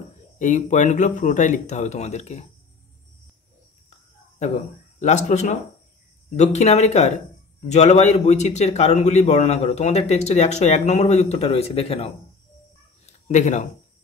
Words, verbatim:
এই পয়েন্টগুলো পুরোটাই লিখতে হবে তোমাদেরকে। দেখো লাস্ট প্রশ্ন, দক্ষিণ আমেরিকার জলবায়ুর বৈচিত্র্যের কারণগুলি বর্ণনা করো। তোমাদের টেক্সটের একশো এক নম্বর পেজ উত্তরটা রয়েছে, দেখে নাও দেখে নাও